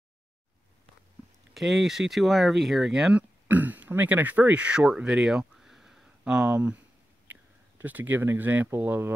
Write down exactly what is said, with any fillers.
Okay, C two I R V here again. I'm making a very short video, um, just to give an example of